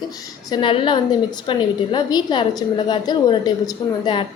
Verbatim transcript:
So நல்லா வந்து mix பண்ணி விட்டுடலாம். வீட்டில் அரைச்ச மிளகாய்த்தூள் ஒரு டேபிள் ஸ்பூன் வந்து ஆட்